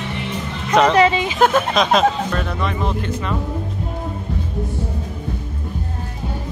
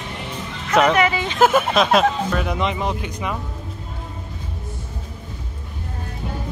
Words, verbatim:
Hi, so, Daddy. We're in the night markets now.